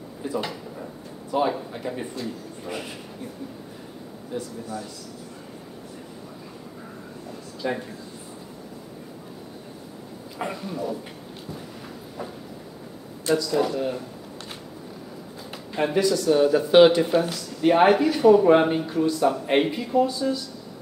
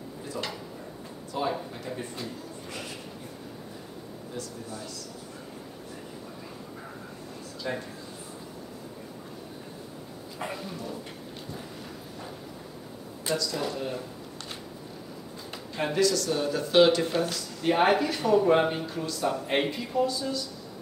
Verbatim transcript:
It's okay. So I, I can be free. This would be nice. Thank you. That's the, the and this is the, the third difference. The I B program includes some A P courses,